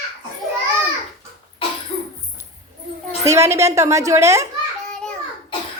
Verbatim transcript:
શિવાની બેન તમારી જોડે